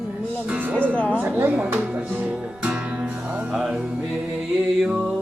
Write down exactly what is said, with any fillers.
몰라 미치겠다. 알매예요.